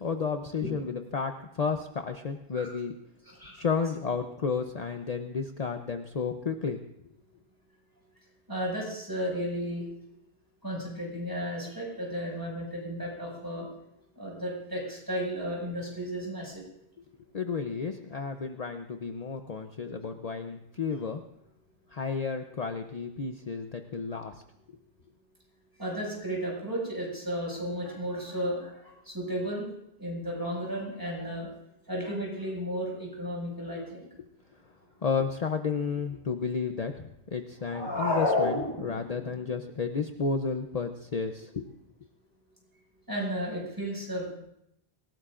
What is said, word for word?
or the obsession with the fact, fast fashion where we churn out clothes and then discard them so quickly. Uh, that's uh, really concentrating aspect. The environmental impact of uh, uh, the textile uh, industries is massive. It really is. I have been trying to be more conscious about buying fewer, higher quality pieces that will last. Uh, that's great approach. It's uh, so much more so suitable in the long run and uh, ultimately more economical, I think. I'm starting to believe that it's an investment rather than just a disposal purchase. And uh, it feels uh,